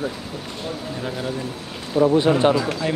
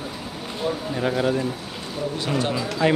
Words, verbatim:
मेरा करा देना प्रभु सर चारों